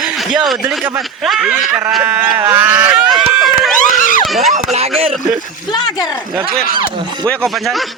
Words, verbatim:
Yo, dali ka pa. Ih, keren. Vlogger. Vlogger. Gue gue kau panjang.